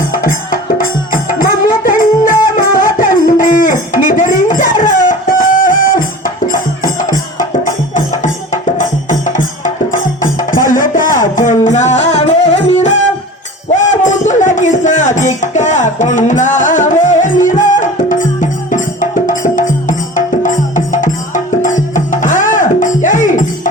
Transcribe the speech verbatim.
మమ్ము కన్న మా తండ్రి నిద్రించరు పలుక కొన్నావేమిరా ఓ ముద్దులకి సాధిక్క కొన్నావేమిరా